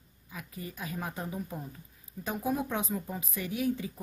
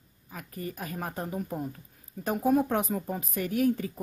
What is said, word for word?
aqui arrematando um ponto. Então, como o próximo ponto seria em tricô,